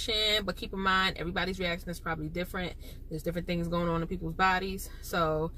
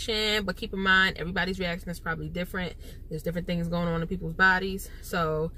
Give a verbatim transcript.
But keep in mind, everybody's reaction is probably different. There's different things going on in people's bodies. So